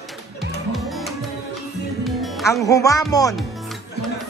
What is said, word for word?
Ang humamon